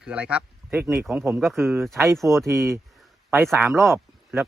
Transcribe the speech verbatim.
คืออะไรครับเทคนิคของผมก็คือใช้ โฟร์ ที ไปสามรอบแล้ว